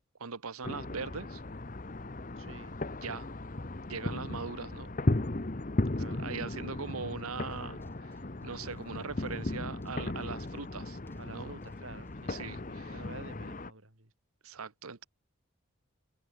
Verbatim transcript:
Cuando pasan las verdes, sí, ya llegan las maduras, ¿no? Ahí haciendo como una, no sé, como una referencia a, a las frutas, a las ¿no? frutas, claro, sí. Sí, Cuando verde, medio madura, sí. Exacto.